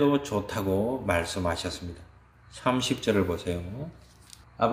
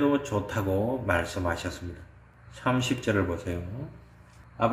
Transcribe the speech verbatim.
좋다고 말씀하셨습니다. 삼십 절을 보세요.